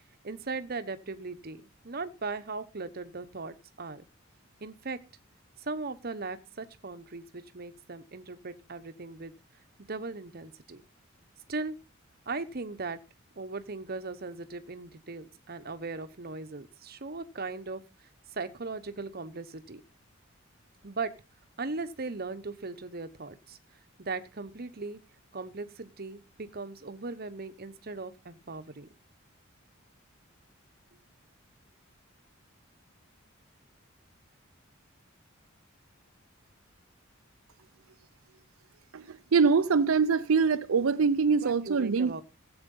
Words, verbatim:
inside the adaptability, not by how cluttered the thoughts are. In fact, some of them lack such boundaries which makes them interpret everything with double intensity. Still, I think that overthinkers are sensitive in details and aware of nuisances, show a kind of psychological complexity. But unless they learn to filter their thoughts, that completely complexity becomes overwhelming instead of empowering. You know, sometimes I feel that overthinking is What do you also think linked. about?